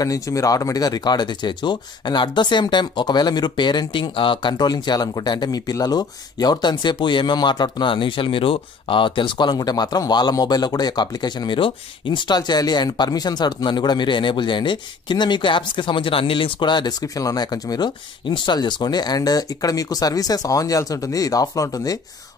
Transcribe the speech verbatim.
ఇక్కడ నుంచి మీరు ఆటోమేటిక్గా రికార్డ్ అయితే చేయొచ్చు. And at the same time ఒకవేళ మీరు పేరెంటింగ్ కంట్రోలింగ్ చేయాలనుకుంటే, అంటే మీ పిల్లలు ఎవరితో ఎంతసేపు ఏమేమి మాట్లాడుతున్నారు అనే విషయాలు మీరు తెలుసుకోవాలనుకుంటే మాత్రం వాళ్ళ మొబైల్లో కూడా ఈ యొక్క అప్లికేషన్ మీరు ఇన్స్టాల్ చేయాలి. అండ్ పర్మిషన్స్ అడుగుతుందని కూడా మీరు ఎనేబుల్ చేయండి. కింద మీకు యాప్స్కి సంబంధించిన అన్ని లింక్స్ కూడా డిస్క్రిప్షన్లో ఉన్నాయి, అక్కడ నుంచి మీరు ఇన్స్టాల్ చేసుకోండి. అండ్ ఇక్కడ మీకు సర్వీసెస్ ఆన్ చేయాల్సి ఉంటుంది, ఇది ఆఫ్లో ఉంటుంది.